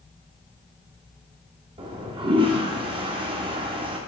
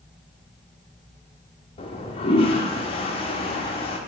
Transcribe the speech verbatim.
(no speech)